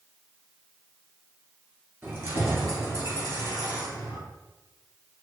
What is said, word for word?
(no speech)